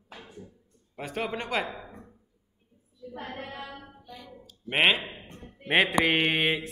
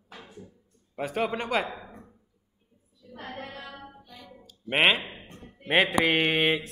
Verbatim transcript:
Lepas tu apa nak buat? Mat- Matrix.